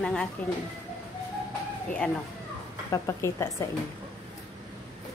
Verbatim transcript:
ng aking i-ano, papakita sa inyo.